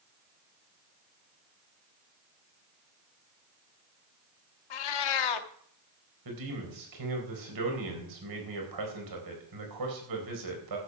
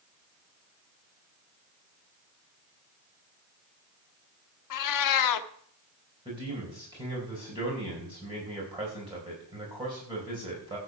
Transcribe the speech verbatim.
Phidimas, king of the Sidonians, made me a present of it in the course of a visit that